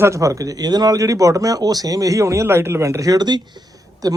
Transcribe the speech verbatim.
सच फर्क जे। ਇਹਦੇ ਨਾਲ ਜਿਹੜੀ ਬਾਟਮ ਆ ਉਹ ਸੇਮ ਇਹੀ ਆਉਣੀ ਹੈ, ਲਾਈਟ ਲਵੈਂਡਰ ਸ਼ੇਡ ਦੀ। ਤੇ